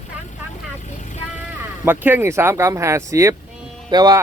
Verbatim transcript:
สามกรัมห้าสิบจ้าบักเข่งนี่สามกรัมห้าสิบแต่ว่า